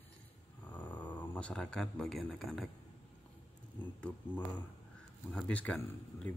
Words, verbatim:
uh, masyarakat, bagi anak-anak untuk me menghabiskan libur